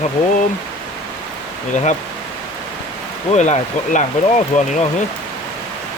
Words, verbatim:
ครับผมนี่แหละครับโอ้ยหลายหลังไปเนาะถั่วนี่เนาะเฮ้ย